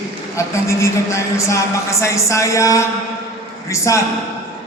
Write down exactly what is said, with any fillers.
At nandito tayo sa Makasaysayang Rizal.